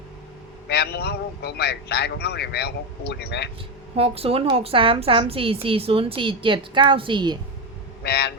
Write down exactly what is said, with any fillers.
แมนมูเขาผมใหม่สายของเขาเนี่ยแมวหกคูนี่ไหมหกศูนย์หกสามสามสี่สี่ศูนย์สี่เจ็ดเก้าสี่แมน